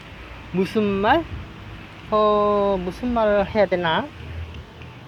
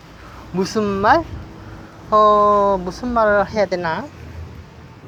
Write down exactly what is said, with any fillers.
무슨 말? 어, 무슨 말을 해야 되나?